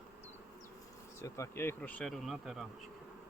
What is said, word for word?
Все так, я їх розширю на тираночки.